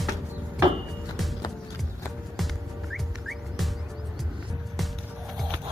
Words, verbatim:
(no speech)